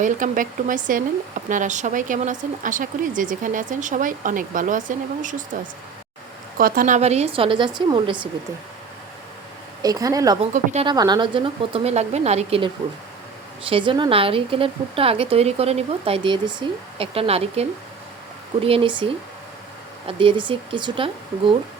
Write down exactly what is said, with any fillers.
Welcome back to my channel. আপনারা সবাই কেমন আছেন? আশা করি যে যেখানে আছেন সবাই অনেক ভালো আছেন এবং সুস্থ আছেন। কথা না বাড়িয়ে চলে যাচ্ছি মূল রেসিপিতে। এখানে লবঙ্গ পিঠাটা বানানোর জন্য প্রথমে লাগবে নারিকেলের পুর। সেজন্য নারিকেলের পুরটা আগে তৈরি করে নিব। তাই দিয়ে দিছি একটা নারিকেল কুড়িয়ে নিছি আর দিয়ে দিছি কিছুটা গুড়।